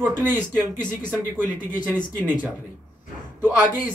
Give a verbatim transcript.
Totally इसके किसी किस्म की कोई लिटिगेशन इसकी नहीं चल रही। तो आगे